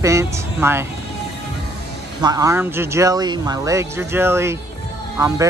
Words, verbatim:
spent. My, my arms are jelly, my legs are jelly. I'm very